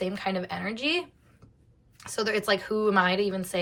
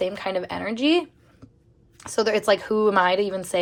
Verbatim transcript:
same kind of energy. So there, it's like, who am I to even say